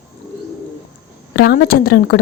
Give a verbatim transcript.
ராமச்சந்திரன் கூட